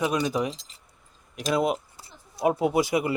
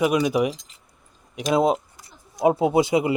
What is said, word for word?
করে নিতে হবে। এখানে অল্প পরিষ্কার করলে